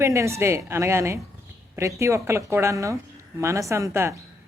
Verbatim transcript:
independence day అనగానే ప్రతి ఒక్కరికి కూడాను మనసంతా